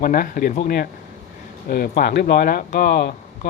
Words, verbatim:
มันนะเหรียญพวกเนี้ยเออฝากเรียบร้อยแล้วก็ก็